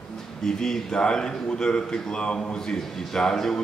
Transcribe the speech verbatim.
И ви и далее ударате главом у зид, и далее